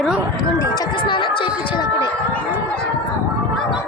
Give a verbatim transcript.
చక్ర స్నానం చేయించేది అక్కడే.